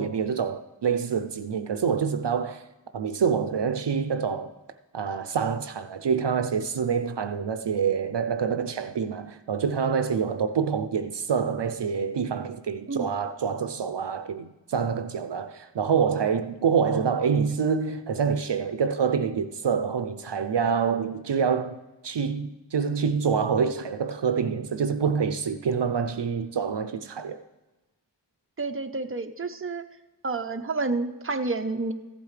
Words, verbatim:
也没有这种类似的经验，可是我就知道啊，每次我可能去那种啊商场啊，就会看到那些室内摊的那些那那个那个墙壁嘛，然后就看到那些有很多不同颜色的那些地方，可以给你抓抓着手啊，给你站那个脚的，然后我才过后我才知道，哎，你是很像你选了一个特定的颜色，然后你才要你就要去就是去抓或者去踩那个特定颜色，就是不可以随便乱乱去抓乱乱去踩的。对对对对，就是呃，他们攀岩